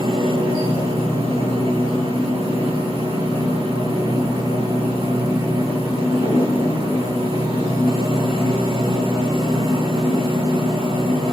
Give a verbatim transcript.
(no speech)